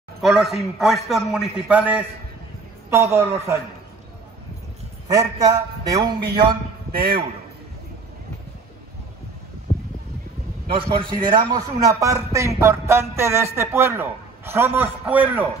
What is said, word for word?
con los impuestos municipales todos los años, cerca de un millón de euros. Nos consideramos una parte importante de este pueblo. Somos pueblo